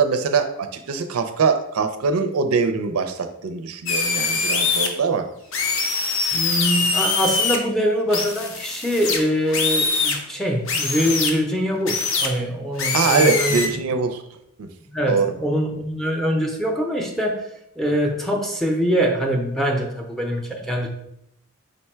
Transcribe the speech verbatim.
Mesela açıkçası Kafka Kafka'nın o devrimi başlattığını düşünüyorum yani biraz orada ama. Hmm, aslında bu devrimi başlatan kişi e, şey Virginia Woolf. Hani onun Aa evet Virginia Woolf. Evet, onun, onun öncesi yok ama işte e, top seviye hani bence tabii bu benim kendi